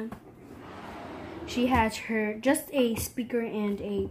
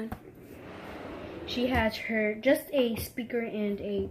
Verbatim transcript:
She has her just a speaker and a